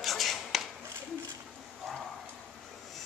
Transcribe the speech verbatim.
Okay.